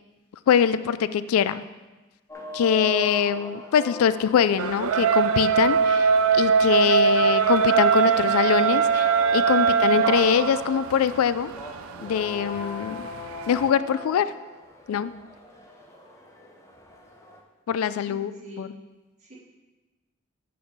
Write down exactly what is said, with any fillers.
juegue el deporte que quiera, que pues el todo es que jueguen, ¿no? Que compitan y que compitan con otros salones y compitan entre ellas como por el juego de, de jugar por jugar, ¿no? Por la salud, por... Sí, sí.